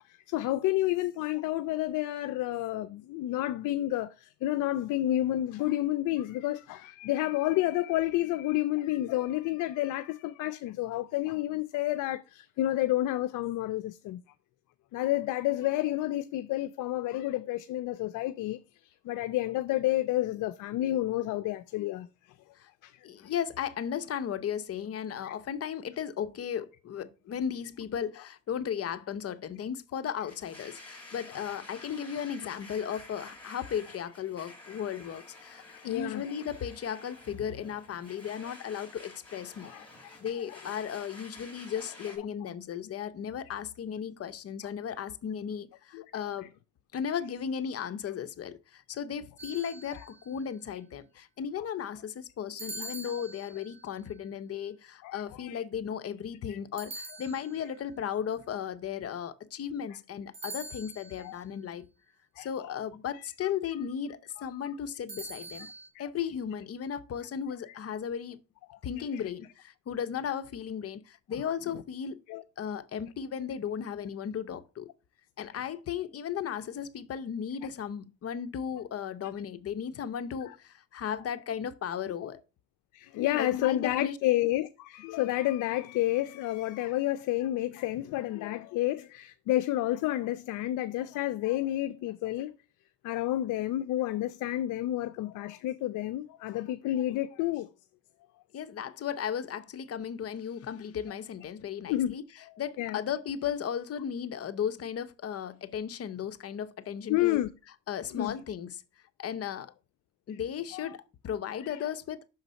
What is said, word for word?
So how can you even point out whether they are uh, not being uh, you know not being human good human beings, because they have all the other qualities of good human beings. The only thing that they lack is compassion. So how can you even say that you know they don't have a sound moral system? That is, that is where you know these people form a very good impression in the society, but at the end of the day it is the family who knows how they actually are. Yes, I understand what you're saying, and uh, oftentimes it is okay w- when these people don't react on certain things for the outsiders. But uh, I can give you an example of uh, how patriarchal work, world works. Yeah. Usually, the patriarchal figure in our family, they are not allowed to express more. They are uh, usually just living in themselves. They are never asking any questions, or never asking any, uh, or never giving any answers as well. So they feel like they're cocooned inside them. And even a narcissist person, even though they are very confident and they uh, feel like they know everything, or they might be a little proud of uh, their uh, achievements and other things that they have done in life. So uh, but still they need someone to sit beside them. Every human, even a person who is, has a very thinking brain, who does not have a feeling brain, they also feel uh, empty when they don't have anyone to talk to. And I think even the narcissist people need someone to uh, dominate. They need someone to have that kind of power over. Yeah, Like so my in that definition. case, so that in that case, uh, whatever you're saying makes sense. But in that case, they should also understand that just as they need people around them who understand them, who are compassionate to them, other people need it too. Yes, that's what I was actually coming to, and you completed my sentence very nicely. That Yeah. other peoples also need uh, those kind of uh, attention, those kind of attention Hmm. to uh, small things, and uh, they should provide others with